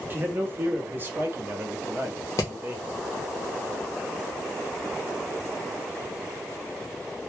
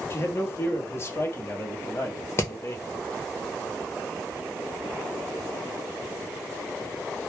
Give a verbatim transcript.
She had no fear of his striking at her with the knife.